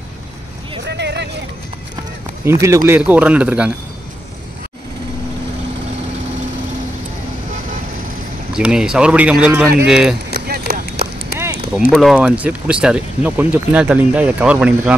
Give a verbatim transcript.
இன்ஃபீல்டுக்குள்ளே இருக்குது, ஒரு ரன் எடுத்திருக்காங்க. ஜிவ்னேஷ் அவர் படிக்கிற முதல் பந்து ரொம்ப லோவாக வந்துச்சு, பிடிச்சிட்டாரு. இன்னும் கொஞ்சம் பின்னாடி தள்ளியிருந்தால் இதை கவர் பண்ணியிருக்கலாம்.